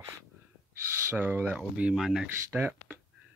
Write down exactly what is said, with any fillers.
So that will be my next step.